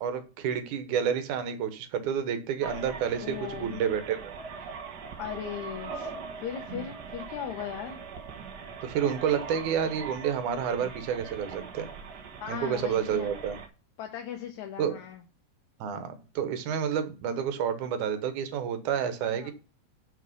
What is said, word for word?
और खिड़की गैलरी से आने की कोशिश करते तो देखते कि अंदर पहले से ही कुछ गुंडे बैठे हुए हैं। अरे फिर फिर फिर क्या होगा यार? तो फिर उनको लगता है कि यार ये गुंडे हमारा हर बार पीछा कैसे कर सकते हैं, इनको हाँ कैसे पता वही चल तो। जाता है। पता कैसे चला? तो हाँ। हाँ, तो इसमें मतलब मैं तो को शॉर्ट में बता देता हूँ कि इसमें होता ऐसा है कि हाँ